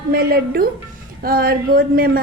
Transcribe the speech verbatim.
में लड्डू और गोद में